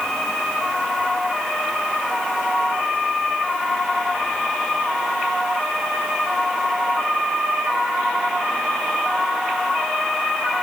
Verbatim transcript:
(no speech)